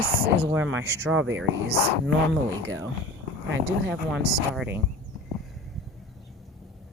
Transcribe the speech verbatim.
This is where my strawberries normally go. I do have one starting.